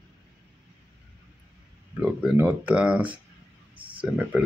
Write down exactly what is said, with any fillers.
Bloc de notas. Se me perdió.